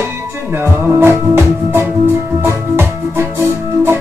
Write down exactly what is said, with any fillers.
to know.